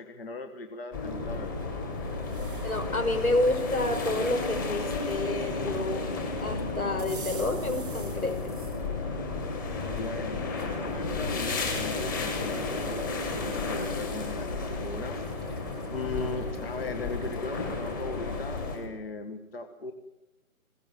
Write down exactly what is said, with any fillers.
¿Qué género de películas te gusta ver? Bueno, a mí me gusta todo lo que es misterio, hasta de terror me gustan, créeme. Mm, a ver, de mi película favorita, eh, me gusta